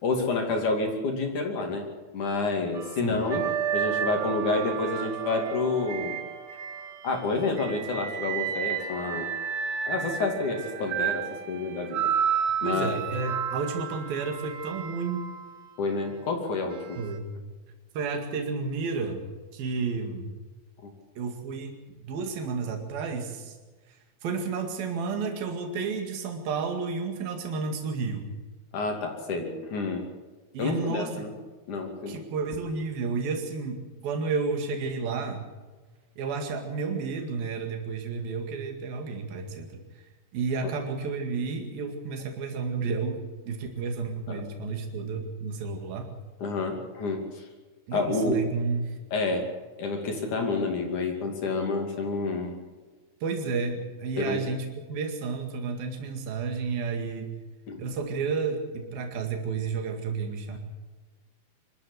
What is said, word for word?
Ou se for na casa de alguém, fica o dia inteiro lá, né? Mas se não, a gente vai pra um lugar e depois a gente vai pro... Ah, pro evento à noite, sei lá, se tiver alguma festa, uma... Ah, essas festas aí, essas panteras, essas coisas da vida. Mas é, é, a última Pantera foi tão ruim. Foi, né? Qual que foi a última? Foi a que teve no Mira, que eu fui duas semanas atrás. Foi no final de semana que eu voltei de São Paulo e um final de semana antes do Rio. Ah, tá, sei. Hum. E não, nossa, não, que coisa horrível. E assim, quando eu cheguei lá, eu achava, o meu medo, né, era depois de beber eu querer pegar alguém, pá, etcétera. E acabou que eu bebi e eu comecei a conversar com o Gabriel e fiquei conversando com ele tipo, a noite toda no celular. Aham. Uhum. Ah, isso, o... né? É, é porque você tá amando, amigo. Aí quando você ama, você não. Pois é. E a gente ficou conversando, trocando tanta mensagem, e aí eu só queria ir pra casa depois e jogar videogame já.